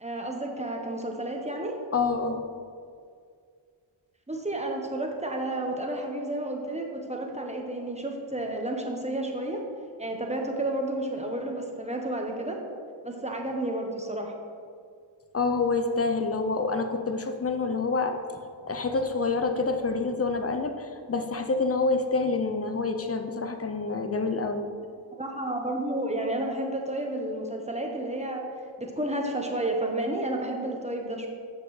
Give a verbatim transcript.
آآ قصدِك ك كمسلسلات يعني؟ آه، آه. بُصّي، أنا اتفرّجت على وتقابل حبيب زي ما قُلت لِك، واتفرّجت على إيه تاني، شُفت لام شمسية شوية، يعني تابعته كده برضه مش من أوله، بس تابعته بعد كده، بس عجبني برضه الصراحة. اه هو يستاهل. هو انا كنت بشوف منه اللي هو حتت صغيره كده في الريلز وانا بقلب، بس حسيت ان هو يستاهل ان هو يتشاف. بصراحه كان جميل قوي. بصراحة برضه يعني أنا باحب طيب المسلسلات اللي هي بتكون هادفة شوية فاهماني؟ أنا باحب الطيب ده